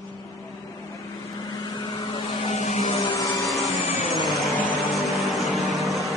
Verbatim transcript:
(no speech)